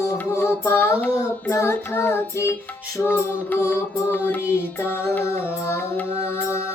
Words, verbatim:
পাপ না থাকে শোক পরিতা।